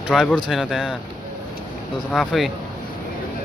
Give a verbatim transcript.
driver छैन त्यहाँ, आफै